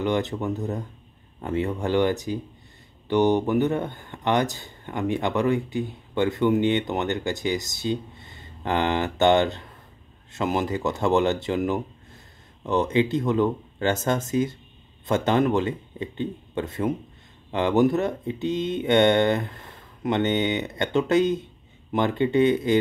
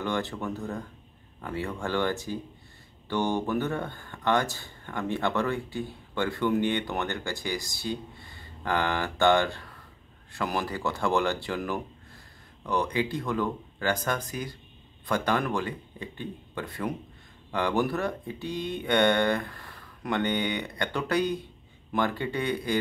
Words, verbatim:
ভালো আছো বন্ধুরা, আমিও ভালো আছি। তো বন্ধুরা, আজ আমি আবারও একটি পারফিউম নিয়ে তোমাদের কাছে এসেছি তার সম্বন্ধে কথা বলার জন্য। এটি হলো রাসাসির ফাতান বলে একটি পারফিউম। বন্ধুরা, এটি মানে এতটাই মার্কেটে এর